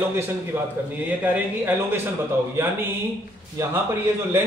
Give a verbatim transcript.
Elongation की बात करनी है। ये कह रहे हैं कि एलोंगेशन बताओ, यानी यहां पर ये जो लेंथ